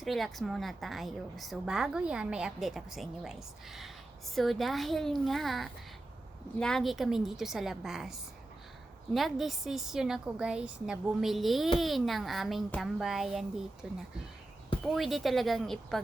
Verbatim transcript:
relax muna tayo. So, bago yan, may update ako sa inyo guys. So, dahil nga, lagi kami dito sa labas, nagdesisyon ako guys, na bumili ng aming tambayan dito na pwede talagang ipag